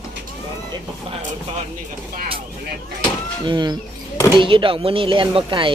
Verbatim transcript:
เอ็กซ์ฟ้าตอนนี้กับฟ้าแล่นไก่อืมดีอยู่ดอกมื้อนี้แล่นบ่ไก่